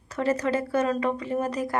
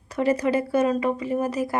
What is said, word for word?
थोडे थोडे करून टोपलीमध्ये